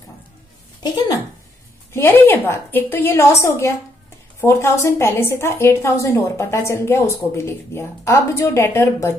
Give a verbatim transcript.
ठीक है ना, क्लियर है ये बात। एक तो ये लॉस हो गया, फोर थाउजेंड पहले से था, एट थाउजेंड और पता चल गया, उसको भी लिख दिया। अब जो डेटर बच